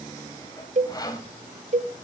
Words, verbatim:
(no speech)